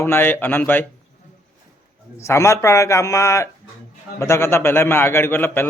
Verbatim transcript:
આનંદભાઈ સામારપાડા ગામમાં બધા કરતાં પહેલાં મેં આગળ ગયો એટલે પહેલાં